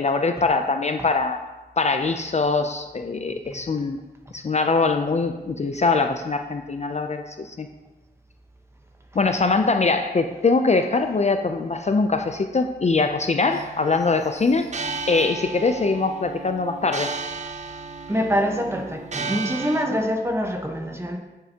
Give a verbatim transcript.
laurel para, también para, para guisos, eh, es, un, es un árbol muy utilizado en la cocina argentina, el laurel, sí, sí. Bueno, Samantha, mira, te tengo que dejar, voy a hacerme un cafecito y a cocinar, hablando de cocina, eh, y si querés seguimos platicando más tarde. Me parece perfecto. Muchísimas gracias por la recomendación.